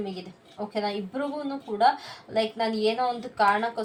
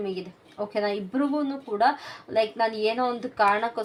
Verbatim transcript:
ನಿಮಗಿದೆ. ಓಕೆನಾ, ಇಬ್ರಿಗೂ ಕೂಡ ಲೈಕ್ ನಾನು ಏನೋ ಒಂದು ಕಾರಣಕ್ಕೋಸ್ಕರ